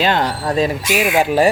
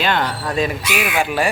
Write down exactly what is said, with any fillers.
ஏன் அது எனக்கு பேர் வரல.